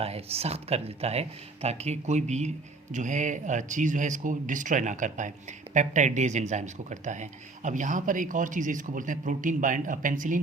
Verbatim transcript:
है, सख्त कर देता है ताकि कोई भी जो है चीज़ जो है इसको डिस्ट्रॉय ना कर पाए। पेप्टाइडेज एंजाइम इसको करता है। अब यहाँ पर एक और चीज़ है, इसको बोलते हैं प्रोटीन बाइंड पेनिसिलिन